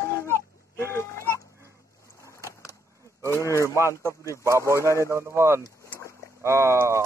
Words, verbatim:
Uy, mantap nih, baboynya nih teman-teman. Ah.